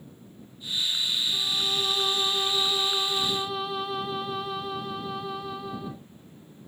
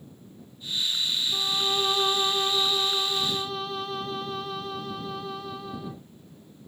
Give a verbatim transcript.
(no speech)